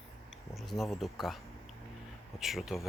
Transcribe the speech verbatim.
Może znowu dupka odśrutowy.